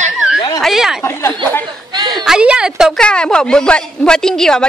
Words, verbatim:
Aja yang, aja yang top kan buat buat buat tinggi lah.